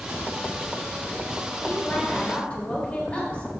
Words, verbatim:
Why not? To woke him up